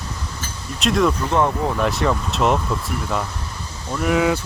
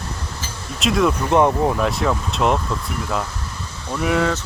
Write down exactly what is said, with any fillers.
입춘인데도 불구하고 날씨가 무척 덥습니다. 오늘